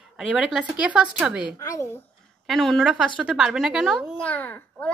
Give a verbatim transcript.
আর এবারে ক্লাসে কে ফার্স্ট হবে? কেন অন্যরা ফার্স্ট হতে পারবে না কেন? না